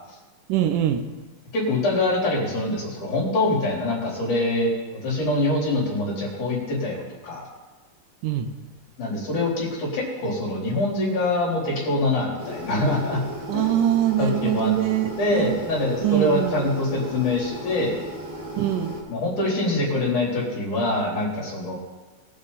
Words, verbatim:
うんうん。結構疑われたりもするんですよ。それ本当みたいな、なんかそれ、私の日本人の友達はこう言ってたよとか。うん。なんでそれを聞くと結構その日本人側も適当だな、みたいなああ、なるほど時もあっね。て、なのでそれはちうん。ゃんと説明して、うん。まあ、本当に信じてくれない時は、なんかその、